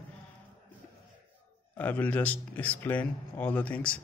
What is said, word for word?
I will just explain all the things.